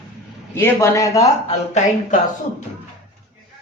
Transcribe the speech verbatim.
ये बनेगा अल्काइन का सूत्र।